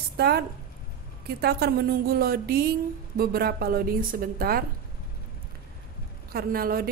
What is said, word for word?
Start, kita akan menunggu loading, beberapa loading sebentar. Karena loading